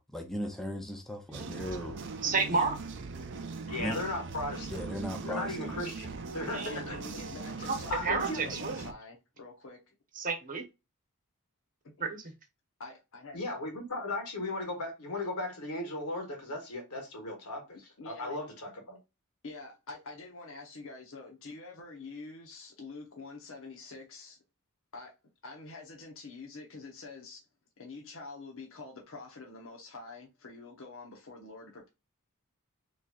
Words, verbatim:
like Unitarians and stuff, like they're Saint Mark. Yeah, yeah, they're not Protestant. Yeah, they're not Protestant. They're not even Christian. They're not even the heretics. Real quick, Saint Luke. Crazy. I, I yeah, we, we probably, actually we want to go back. You want to go back to the angel of the Lord because that's the that's the real topic. Yeah. I, I love to talk about it. Yeah, I, I did want to ask you guys though. Do you ever use Luke one seventy-six? I I'm hesitant to use it because it says, "And you, child, will be called the prophet of the Most High, for you will go on before the Lord to prepare."